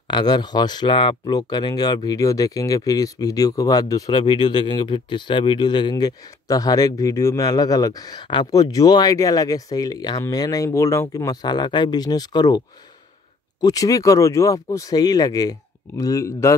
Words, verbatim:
अगर हौसला आप लोग करेंगे और वीडियो देखेंगे, फिर इस वीडियो के बाद दूसरा वीडियो देखेंगे, फिर तीसरा वीडियो देखेंगे, तो हर एक वीडियो में अलग अलग आपको जो आइडिया लगे सही लगे। हम मैं नहीं बोल रहा हूँ कि मसाला का ही बिजनेस करो, कुछ भी करो जो आपको सही लगे। दस